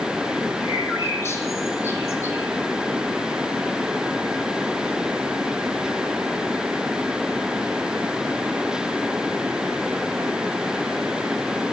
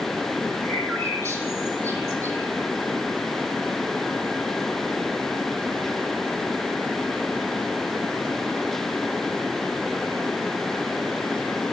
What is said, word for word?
(no speech)